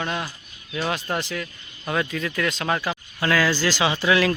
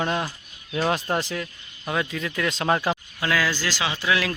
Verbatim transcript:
પણ વ્યવસ્થા છે. હવે ધીરે ધીરે સમારકામ અને જે સહસ્ત્રલિંગ